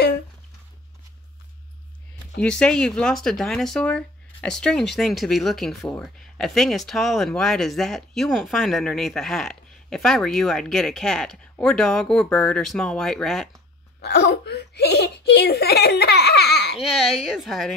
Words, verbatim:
You say you've lost a dinosaur? A strange thing to be looking for. A thing as tall and wide as that you won't find underneath a hat. If I were you, I'd get a cat, or dog, or bird, or small white rat. Oh, he, he's in the hat. Yeah, he is hiding.